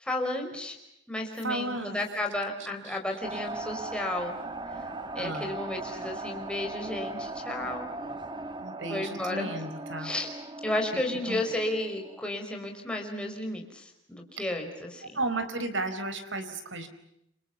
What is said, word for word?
Falante, mas também quando Falante. acaba a a bateria social, é aquele Hã. momento de dizer assim: "Um beijo gente, tchau". Um Vou beijo, tô embora. indo, tá. Eu acho que hoje em dia eu sei conhecer muito mais os meus limites, do que antes, assim. Com maturidade eu acho que faz isso com a